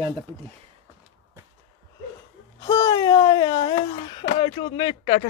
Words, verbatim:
Ääntä piti. Ai ai ai, ei tuu mitään.